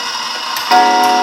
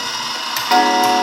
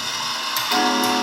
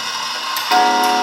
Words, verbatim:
(no speech)